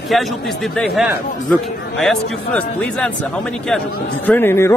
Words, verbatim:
casualties did they have? Look, I ask you first, please answer. How many casualties? Ukraine and Iran.